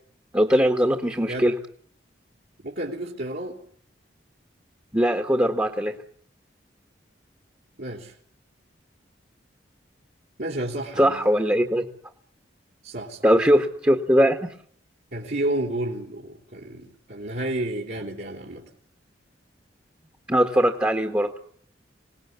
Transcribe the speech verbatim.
لو طلعت غلط مش مشكلة. بجد؟ ممكن اديك اختيارات؟ لا، خد أربعة تلاتة. ماشي. ماشي يا صح صح عادي. ولا إيه طيب؟ صح صح. طب شفت شفت بقى. كان في اون جول، وكان كان نهائي جامد يعني عامة. أنا اتفرجت عليه برضه.